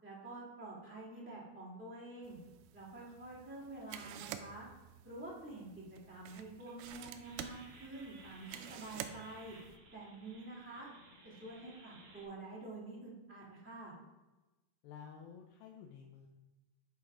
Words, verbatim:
แล้วก็ปลอดภัยในแบบของตัวเองแล้วค่อยๆเพิ่มเวลานะคะหรือว่าเปลี่ยนกิจกรรมให้พวกง่ายๆมากขึ้นตามที่สบายใจแบบนี้นะคะจะช่วยให้ปรับตัวได้โดยไม่อึดอัดค่ะแล้วถ้าอยู่ในเมือง